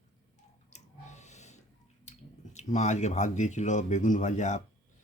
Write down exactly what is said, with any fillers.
মা আজকে ভাত দিয়েছিল, বেগুন ভাজা,